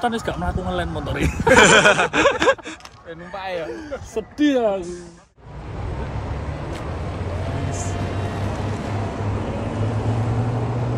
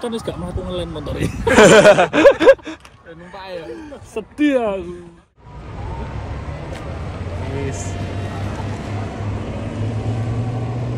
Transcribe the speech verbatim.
Kan wis gak mlaku ngelen motor iki. Numpak ya. Sedih aku. Wis.